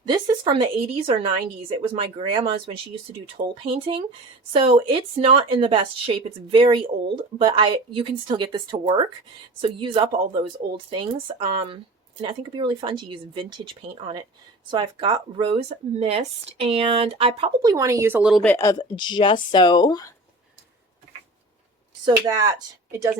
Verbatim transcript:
This is from the eighties or nineties. It was my grandma's when she used to do toll painting. So it's not in the best shape. It's very old, but I you can still get this to work. So use up all those old things. Um, and I think it'd be really fun to use vintage paint on it. So I've got Rose Mist, and I probably want to use a little bit of gesso so that it doesn't